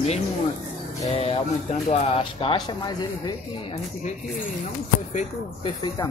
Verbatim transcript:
Mesmo é, aumentando as caixas, mas ele vê que, a gente vê que não foi feito perfeitamente.